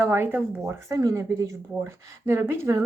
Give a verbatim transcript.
Давайте в борг, самі не підіть в борг, не робіть важливі